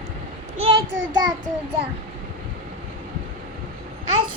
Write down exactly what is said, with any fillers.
ये तुझा तुझा आज